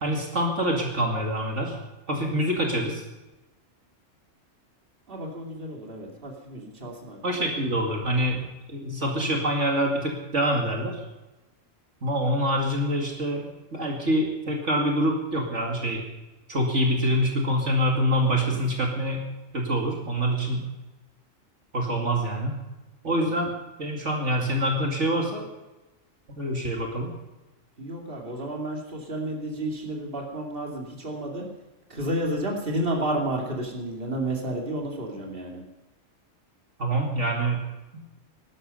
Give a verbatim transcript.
Hani standlar açık kalmaya devam eder. Hafif müzik açarız. Aa bak o güzel olur evet. Hafif müzik çalsın abi. O şekilde olur. Hani satış yapan yerler bir tık devam ederler. Ama onun haricinde işte belki tekrar bir grup yok ya şey çok iyi bitirilmiş bir konserin ardından başkasını çıkartmaya kötü olur. Onlar için hoş olmaz yani. O yüzden benim şu an yani senin aklında bir şey varsa böyle bir şeye bakalım. Yok abi o zaman ben şu sosyal medyacı işine bir bakmam lazım. Hiç olmadı. Kıza yazacağım. Senin var mı arkadaşın ilgilenen vesaire diye ona soracağım yani. Tamam yani